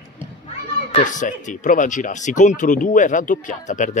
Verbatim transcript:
Cossetti prova a girarsi contro due, raddoppiata, perde